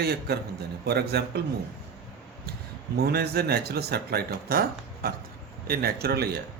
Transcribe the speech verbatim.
ਏਕੜ ਹੁੰਦੇ ਨੇ। For example moon moon is the natural satellite of ਦਾ ਅਰਥ। ਇਹ ਨੈਚੁਰਲ ਹੀ ਹੈ।